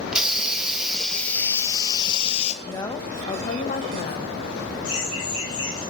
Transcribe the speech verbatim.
No? I'll tell you my time.